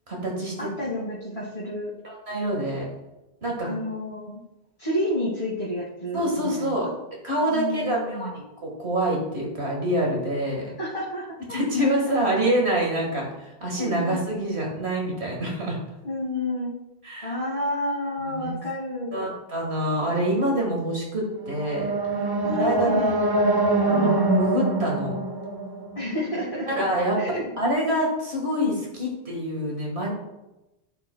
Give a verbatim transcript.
形しあったてて、ような気がする。いろんな色で、なんあか、の、ツリーについてるやそうつそうみたいな。そう、顔だけが妙うん。にこう怖いっていうか、リアルで、形はさ、ありえない、なんか、足長すぎじゃないみたいな。うん。ああ、わかだっる。たな。あれ、今でも欲しくって、この間ね、あの、ググったの。たら、やっぱ、あれがすごい好きっていうね、ま、